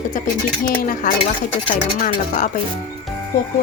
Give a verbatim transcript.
ก็จะเป็นพริกแห้งนะคะหรือว่าใครจะใส่น้ำมันแล้วก็เอาไปคั่ว